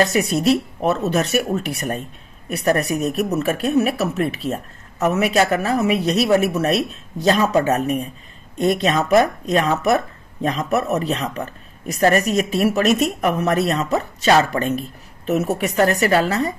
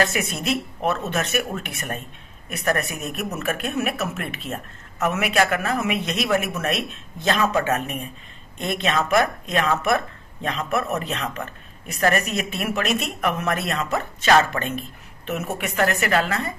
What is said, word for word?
इधर से सीधी और उधर से उल्टी सिलाई, इस तरह से देखिए बुन करके हमने कंप्लीट किया। अब हमें क्या करना है, हमें यही वाली बुनाई यहाँ पर डालनी है, एक यहाँ पर, यहाँ पर, यहाँ पर और यहाँ पर। इस तरह से ये तीन पड़ी थी, अब हमारी यहाँ पर चार पड़ेंगी। तो इनको किस तरह से डालना है,